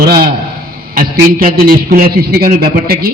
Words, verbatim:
ওরা আজ তিন চার দিন স্কুলে আসিস নি কেন, ব্যাপারটা কি?